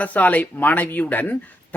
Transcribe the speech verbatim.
பாடசாலை மாணவியுடன்